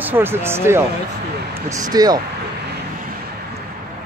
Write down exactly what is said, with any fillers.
Or is it steel? It's steel.